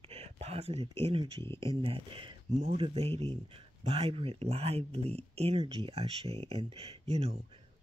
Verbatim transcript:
positive energy and that motivating, vibrant, lively energy, Ashe. And, you know,